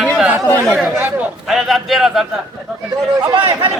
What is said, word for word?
হাজার তেরো হাজার